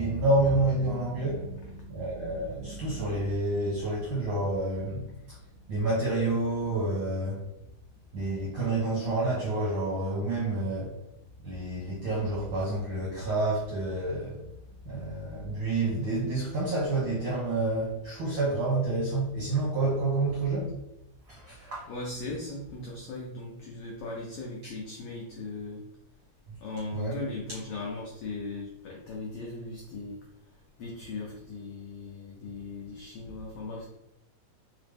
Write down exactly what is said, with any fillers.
énormément aidé en anglais, euh, surtout sur les, sur les trucs genre euh, les matériaux, euh, les, les conneries dans ce genre-là, tu vois, genre, ou même euh, les, les termes genre par exemple craft, euh, euh, build, des, des trucs comme ça, tu vois, des termes, euh, je trouve ça grave intéressant. Et sinon, quoi, quoi comme autre jeu? Ouais, C S, Counter-Strike, donc tu devais parler de ça avec tes teammates euh, en Ouais. vocal, et bon, généralement c'était. Bah, t'avais des S, oui, c'était des tueurs, en fait, des, des Chinois, enfin bref,